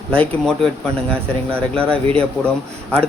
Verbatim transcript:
Like motivate பண்ணுங்கள் சரிங்களா. ரெகுலராக வீடியோ போடுவோம். அடுத்து